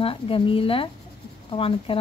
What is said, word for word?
جميلة طبعا. الكلام